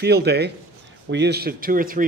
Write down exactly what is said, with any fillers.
field day. We used it two or three